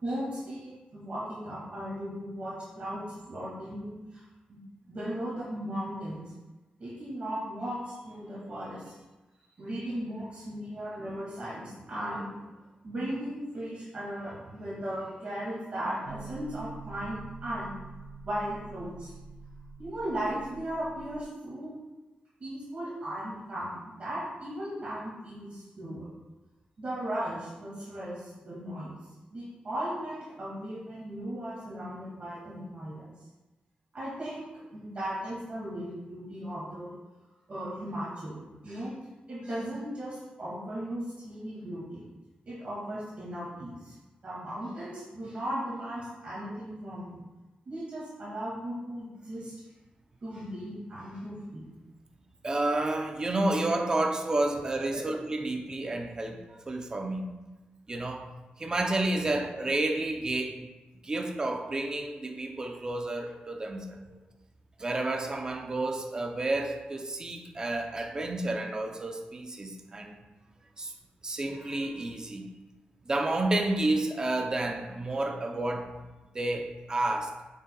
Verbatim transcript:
Mostly walking up early, we watch clouds floating below the mountains, taking long walks through the forest, reading books near riversides, and breathing fresh air with uh, carries that essence of pine and wildflowers. You know, life there appears so peaceful and calm that even time feels slower. The rush, the stress, the noise, they all melt away when you are surrounded by the Himalayas. I think that is the real beauty of the uh, Himachal. You know, it doesn't just offer you scenic beauty; it offers inner peace. The mountains do not demand anything from you; they just allow you to exist, to breathe, and to feel. Uh, you know, your thoughts was uh, resolutely deeply and helpful for me. You know, Himachal is a rarely ga- gift of bringing the people closer to themselves. Wherever someone goes, uh, where to seek uh, adventure and also species and s- simply easy. The mountain gives uh, than more of what they ask.